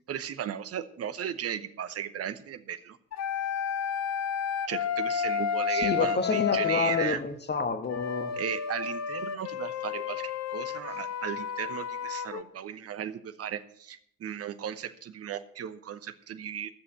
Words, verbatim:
potresti fare una cosa, una cosa del genere di base che veramente viene bello. Cioè tutte queste nuvole sì, che vanno in genere pensavo. E all'interno ti vai a fare qualche cosa all'interno di questa roba, quindi magari ti puoi fare un concept di un occhio, un concept di